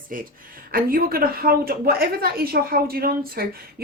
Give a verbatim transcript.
it. And you are going to hold, whatever that is you're holding on to,